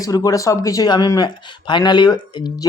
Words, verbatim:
শুরু করে সব কিছুই আমি ফাইনালি যে